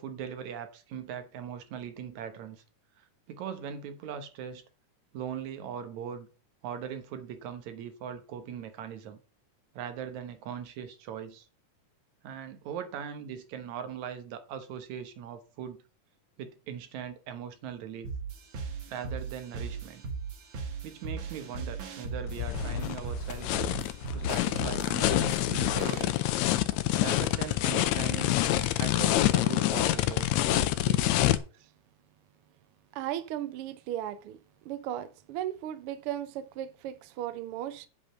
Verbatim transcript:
food delivery apps impact emotional eating patterns. Because when people are stressed, lonely, or bored, ordering food becomes a default coping mechanism rather than a conscious choice. And over time, this can normalize the association of food with instant emotional relief rather than nourishment, which makes me wonder whether we are training ourselves to satisfy rather than understanding at the root of I completely agree because when food becomes a quick fix for emotion,